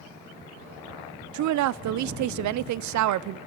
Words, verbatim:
True enough, the least taste of anything sour